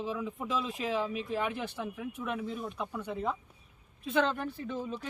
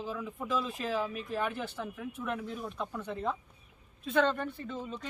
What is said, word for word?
ఒక రెండు ఫోటోలు మీకు యాడ్ చేస్తాను ఫ్రెండ్స్, చూడండి మీరు కూడా తప్పనిసరిగా. చూసారా ఫ్రెండ్స్, ఇటు లొకేషన్